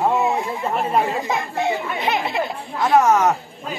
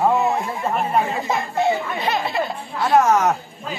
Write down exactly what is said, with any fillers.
Oh, isa sa kanila. Ano?